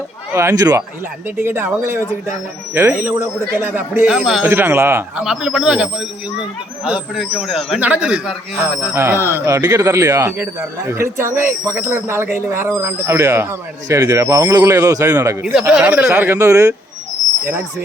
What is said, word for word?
அஞ்சு ரூபா இல்ல அந்த டிக்கெட் அவங்களே வச்சுக்கிட்டாங்க கையில கூட கொடுக்கல அது அப்படியே வச்சிட்டாங்களா அப்படியே பண்றாங்க அது அப்படி வைக்க முடியாது நடக்குது டிக்கெட் தரலையா டிக்கெட் தரல கிழிச்சாங்க பக்கத்துல இருந்த ஆளு கையில வேற ஒரு ஆளு அப்படியே சரி சரி அப்ப அவங்களுக்குள்ள ஏதோ சரி நடக்குது சாருக்கு எந்த ஒரு எனக்கு